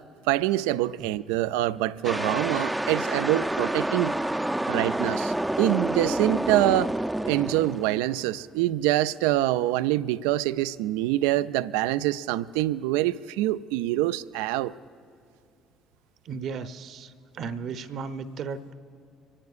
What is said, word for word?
Fighting is about anger, or but for Rama, it's about protecting rightness. He doesn't uh, enjoy violences. He just uh, only because it is needed. The balance is something very few heroes have. Yes, and Vishwamitra